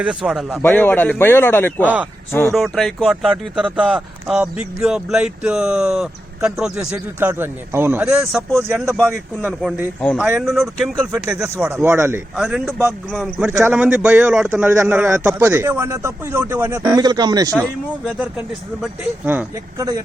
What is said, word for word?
వాడాలి బయో వాడాలి బయోలు వాడాలి ఎక్కువ. సూడో ట్రైకో అట్లాంటివి, తర్వాత బిగ్ బ్లైట్ కంట్రోల్ చేసేవి ఇట్లాంటివన్నీ. అదే సపోజ్ ఎండ బాగా ఎక్కువ ఉంది అనుకోండి, ఆ ఎండ ఉన్నప్పుడు కెమికల్ ఫెర్టిలైజర్స్ వాడాలి వాడాలి అది రెండు బాగా. చాలా మంది బయోలు వాడుతున్నారు, ఇది అన్నారు తప్పది. తప్పు ఇది ఒకటి chemical combination. Time weather condition బట్టి ఎక్కడ